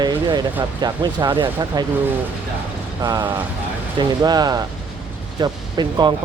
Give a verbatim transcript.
เรื่อยๆนะครับจากเมื่อเช้าเนี่ยถ้าใครดูจะเห็นว่าจะเป็นกอง